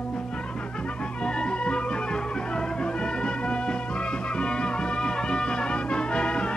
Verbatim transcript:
(no speech)